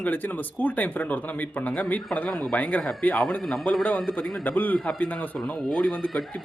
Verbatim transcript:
கழிச்சு நம்ம school time friend ஒருத்தனை மீட் பண்ணாங்க. மீட் பண்ணதில் நமக்கு பயங்கர ஹாப்பி. அவனுக்கு நம்மளை விட வந்து பார்த்தீங்கன்னா டபுள் ஹாப்பின்னு தாங்க சொல்லணும். ஓடி வந்து கட்டி